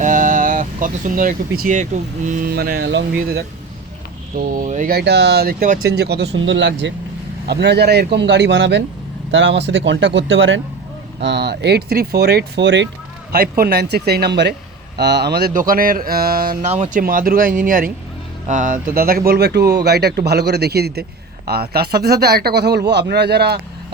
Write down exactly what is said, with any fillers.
কত সুন্দর, একটু পিছিয়ে একটু মানে লং ভিউতে দেখ। তো এই গাড়িটা দেখতে পাচ্ছেন যে কত সুন্দর লাগছে। আপনারা যারা এরকম গাড়ি বানাবেন তারা আমার সাথে কন্ট্যাক্ট করতে পারেন eight three four eight four eight five four nine six এই নাম্বারে। আমাদের দোকানের নাম হচ্ছে মা দুর্গা ইঞ্জিনিয়ারিং। তো দাদাকে বলবো একটু গাড়িটা একটু ভালো করে দেখিয়ে দিতে। আর তার সাথে সাথে আরেকটা কথা বলবো, আপনারা যারা